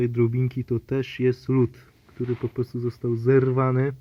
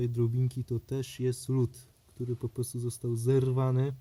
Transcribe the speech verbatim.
Drobinki to też jest lód, który po prostu został zerwany.